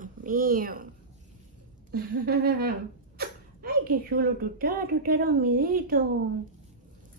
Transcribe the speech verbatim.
Mío. Ay, qué chulo tú estás, tú estás dormidito.